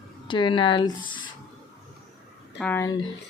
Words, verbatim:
tunnels and